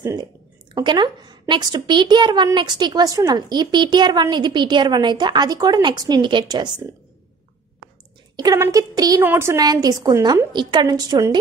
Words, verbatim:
ఓకేనా. Next PTR one next equals to null. ఈ PTR one ఇది పీటీఆర్ వన్ అయితే అది కూడా నెక్స్ట్ ఇండికేట్ చేస్తుంది. ఇక్కడ మనకి త్రీ నోడ్స్ ఉన్నాయని తీసుకుందాం. ఇక్కడ నుంచి చూడండి